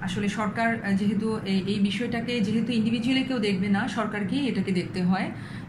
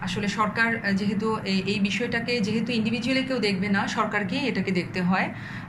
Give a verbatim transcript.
আসলে সরকার যেহেতু এই বিষয়টাকে যেহেতু ইন্ডিভিজুয়ালি কেউ দেখবে না, সরকারকেই এটাকে দেখতে হয়।